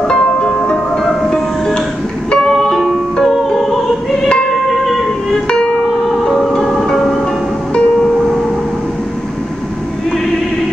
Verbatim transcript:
(no speech)